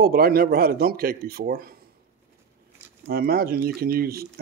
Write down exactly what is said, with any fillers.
Oh, but I never had a dump cake before. I imagine you can use